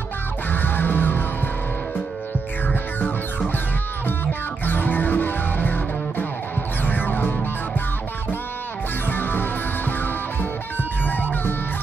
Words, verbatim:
(no speech)